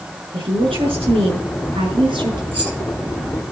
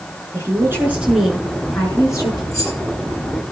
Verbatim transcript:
If you will trust me, I will instruct you.